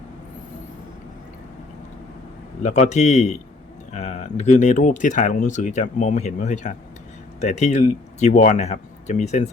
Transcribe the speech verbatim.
แล้วก็ที่อ่าคือในรูปที่ถ่ายลงหนังสือจะมองไม่เห็นไม่ค่อยชัดแต่ที่จีวรนะครับจะมีเส้น